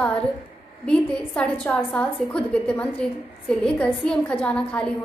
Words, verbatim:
बीते साढ़े चार साल से खुद वित्त मंत्री से लेकर सीएम खजाना खाली